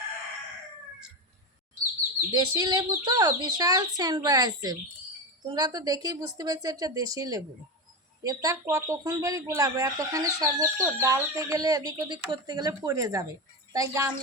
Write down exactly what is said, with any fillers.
দেশি লেবু তো বিশাল সেন্ট বাড়াইছে। তোমরা তো দেখেই বুঝতে পারছো এটা দেশি লেবু। এ তার কতক্ষণ বেরি গোলাবে, এতখানি শরবত তো ডালতে গেলে এদিক ওদিক করতে গেলে পড়ে যাবে, তাই গাম